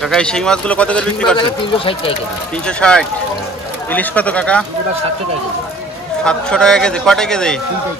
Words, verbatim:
কাকা সেই মাছগুলো কত করে বিক্রি করছেন? তিনশো ষাট টাকা। তিনশো ষাট। ইলিশ কত কাকা? সাতশো টাকা কেজি। সাতশো টাকা কেজি। কটা কেজি?